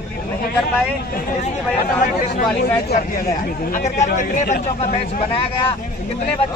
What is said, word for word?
नहीं कर पाए, इसकी वजह से क्वालिफाइड कर दिया गया। अगर कल कितने बच्चों का बैच बनाया गया, कितने